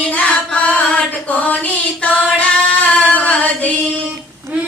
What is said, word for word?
પટકોની તોડાવજી